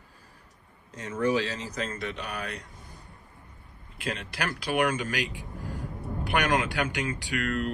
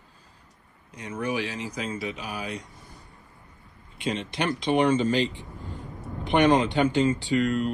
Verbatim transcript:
And really anything that I can attempt to learn to make, plan on attempting to